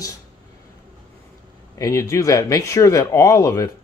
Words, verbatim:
and you do that. Make sure that all of it